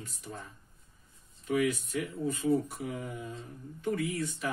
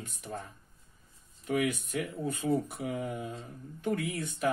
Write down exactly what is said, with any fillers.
То есть услуг э, туриста,